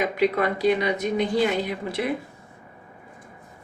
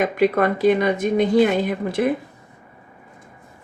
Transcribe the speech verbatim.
Capricorn की energy नहीं आई है मुझे।